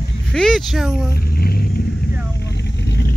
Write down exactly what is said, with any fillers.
في جوا